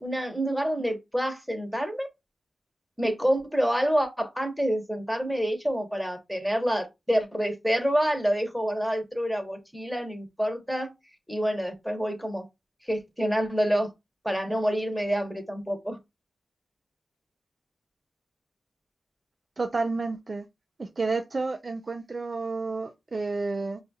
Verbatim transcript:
una- un lugar donde pueda sentarme, me compro algo a- antes de sentarme, de hecho, como para tenerla de reserva, lo dejo guardado dentro de una mochila, no importa, y bueno, después voy como gestionándolo para no morirme de hambre tampoco. Totalmente. Es que de hecho encuentro eh,